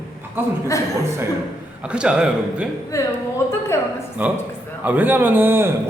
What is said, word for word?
바꿨으면 좋겠어요. 머리 스타일을. 아 그렇지 않아요 여러분들? 네, 뭐 어떻게 바꿨으면 어? 좋겠어요? 아 왜냐면은